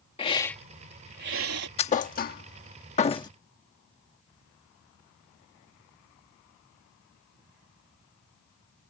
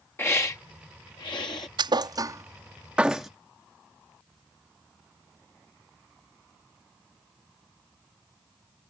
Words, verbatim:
(no speech)